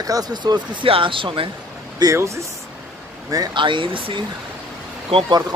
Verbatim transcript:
Aquelas pessoas que se acham, né, deuses, né, aí eles se comportam